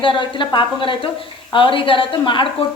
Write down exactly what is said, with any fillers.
ರೈತಿಲ್ಲ ಪಾಪಂಗಾರಾಯ್ತು ಅವ್ರಿಗಾರಾಯ್ತು ಮಾಡಿಕೊಟ್ಟು